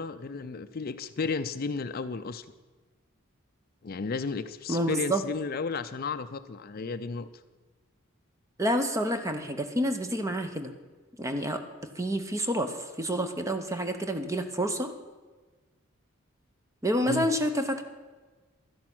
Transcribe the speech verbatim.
غير لما يبقى في الاكسبيرينس دي من الاول اصلا. يعني لازم ما الاكسبيرينس دي من بالظبط. الاول عشان اعرف اطلع، هي دي النقطة. لا بس اقول لك على حاجه، في ناس بتيجي معاها كده، يعني أ- في في صدف في صدف كده، وفي حاجات كده بتجيلك فرصه، بيبقوا مثلا امم شركه فاتحه